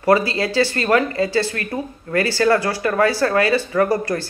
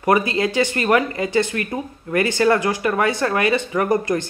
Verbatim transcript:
For the H S V one, H S V two, varicella zoster virus, drug of choice